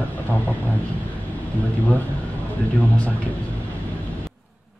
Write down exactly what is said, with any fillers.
tak tahu apa-apa lagi. Tiba-tiba dia di rumah sakit.